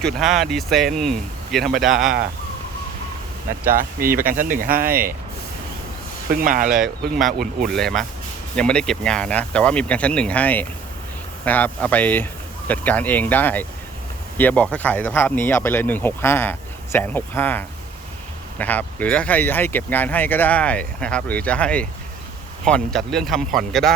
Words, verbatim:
จุดห้า ดีเซนเกียร์ธรรมดานะจ๊ะมีประกันชั้นหนึ่งให้เพิ่งมาเลยเพิ่งมาอุ่นๆเลยมั้ยยังไม่ได้เก็บงานนะแต่ว่ามีประกันชั้นหนึ่งให้นะครับเอาไปจัดการเองได้เฮียบอกถ้าขายสภาพนี้เอาไปเลยหนึ่งหกห้าแสนหกห้านะครับหรือถ้าใครจะให้เก็บงานให้ก็ได้นะครับหรือจะให้ผ่อนจัดเรื่องทำผ่อนก็ได้